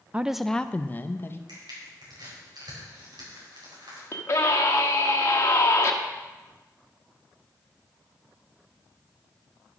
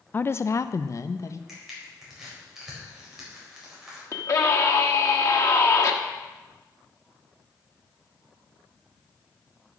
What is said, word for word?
How does it happen then that he